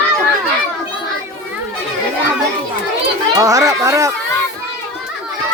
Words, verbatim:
Oh, harap, harap.